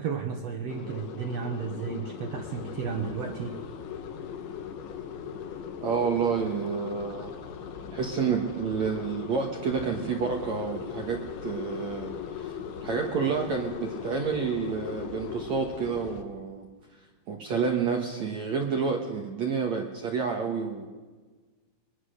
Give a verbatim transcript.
فاكر واحنا صغيرين كانت الدنيا عامله ازاي؟ مش كانت احسن كتير عن دلوقتي؟ اه والله آه، تحس ان ال- الوقت كده كان فيه بركة وحاجات آه، حاجات كلها كانت بتتعمل آه، بانبساط كده و- وبسلام نفسي، غير دلوقتي الدنيا بقت سريعة قوي